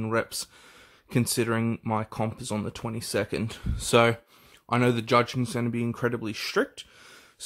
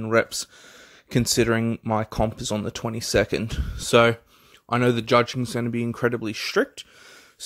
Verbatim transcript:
reps, considering my comp is on the twenty-second. So I know the judging is going to be incredibly strict.